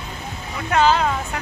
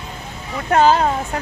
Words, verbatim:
Monta